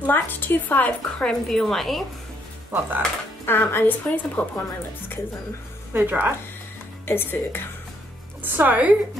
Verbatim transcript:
Light twenty-five Creme Brulee. Love that. Um, I'm just putting some pop on my lips because um, they're dry as fuck. So